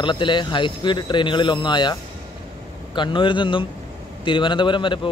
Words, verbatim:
കേരളത്തിലെ ഹൈസ്പീഡ് ട്രെയിനുകളിലൊന്നായ കണ്ണൂരിൽ നിന്നും തിരുവനന്തപുരം വരെ